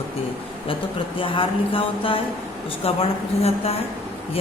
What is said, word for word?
होती है। या तो प्रत्याहार लिखा होता है, उसका वर्ण पूछा जाता है,